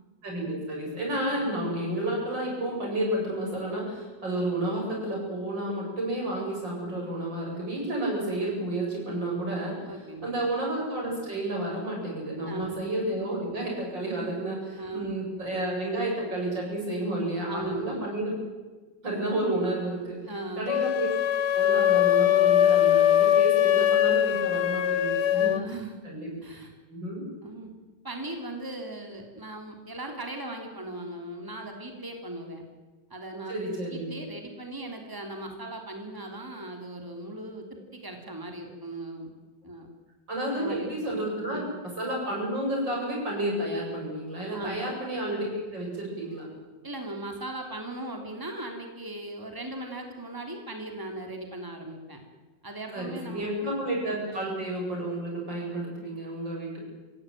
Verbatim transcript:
சரிங்க, சரி. ஏன்னா, நம்ம எங்களுக்கெல்லாம் இப்பவும் பன்னீர் பட்டர் மசாலானா, அது ஒரு உணவகத்துல போனா மட்டுமே வாங்கி சாப்பிடுற ஒரு உணவா இருக்கு. வீட்ல நாங்க செய்யறதுக்கு முயற்சி பண்ணா கூட, அந்த உணவகத்தோட ஸ்டைல்ல வரமாட்டேங்குது. நம்ம ஆ. செய்யறது ஏதோ வெங்காய தக்காளி வதக்குனா, ஆ. ம் அ வெங்காய தக்காளி சட்னி செய்வோம் இல்லையா? ஆமாங்க. அதுக்குள்ள பன்னீர் அதுதான் ஒரு உணர்வு இருக்கு. ஆ. கடையில போய் சாப்பிடும்போது அந்த உணவு வந்து அந்த இது டேஸ்ட் என்ன பண்ணாலும் வீட்ல வரமாட்டேங்குது. ஆ. கண்டிப்பா. ம்ஹ்ம். ம். பன்னீர் வந்து நாம் எல்லாரும் கடையில வாங்கி பண்ணுவாங்க மேம். நான் அத வீட்லயே பண்ணுவேன். அத நான் சரி, சரிங்க. வீட்லயே ரெடி பண்ணி எனக்கு அந்த மசாலா பண்ணினா தான் அது ஒரு முழு திருப்தி கிடைச்ச மாரி இருக்குங்க. அ அதாவது அந்த மாரி எப்படி சொல்றதுன்னா, மசாலா பண்ணணுங்கிறதுக்காகவே பன்னீர் தயார் பண்ணுவீங்களா? இல்ல ஆமா. தயார் பண்ணி ஆல்ரெடி வீட்ல வச்சிருப்பீங்களா? இல்லங்க மசாலா பண்ணணும் அப்டின்னா, அன்னைக்கு ஒரு ரெண்டு மணி நேரத்துக்கு முன்னாடி பன்னீர் நானு ரெடி பண்ண ஆரம்பிப்பேன். அது சரி, எப்பவுமே சரி. நம்ம எவ்வளவு லிட்டர் பால் தேவைப்படும் உங்களுக்கு பயன்படுத்துவீங்க உங்க வீட்டுக்கு?